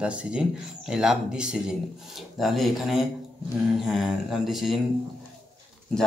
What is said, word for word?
The season, I love this season. তাহলে এখানে হ্যাঁ লাভ দিস সিজন